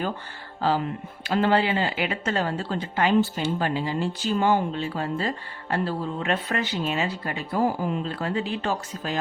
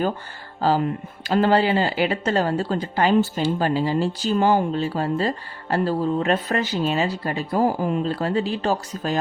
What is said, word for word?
அந்த மாதிரியான இடத்துல வந்து கொஞ்சம் டைம் ஸ்பெண்ட் பண்ணுங்கள். நிச்சயமாக உங்களுக்கு வந்து அந்த ஒரு ரெஃப்ரெஷிங் எனர்ஜி கிடைக்கும். உங்களுக்கு வந்து டீடாக்சிஃபை